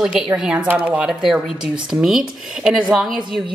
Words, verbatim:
get your hands on a lot of their reduced meat. And as long as you